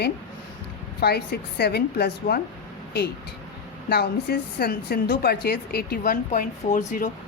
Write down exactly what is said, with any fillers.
five, six, seven plus one, eight. Now Missus Sindhu purchased eighty-one point four zero